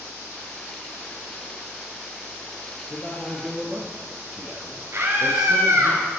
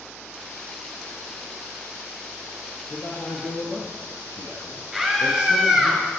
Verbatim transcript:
Kita akan coba. Excellent.